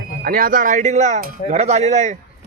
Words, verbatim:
आणि आता रायडिंगला घरात आलेला आहे.